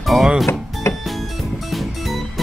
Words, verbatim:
아유.